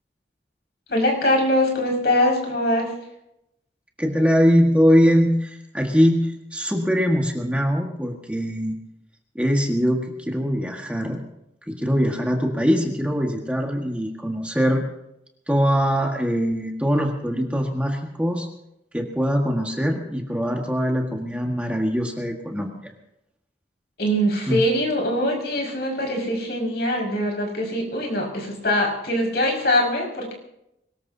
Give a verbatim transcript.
Hola Carlos, ¿cómo estás? ¿Cómo vas? ¿Qué tal, David? ¿Todo bien? Aquí súper emocionado porque he decidido que quiero viajar, que quiero viajar a tu país y quiero visitar y conocer toda, eh, todos los pueblitos mágicos que pueda conocer y probar toda la comida maravillosa de Colombia. ¿En Mm. serio? Oye, eso me parece genial, de verdad que sí. Uy, no, eso está, tienes que avisarme porque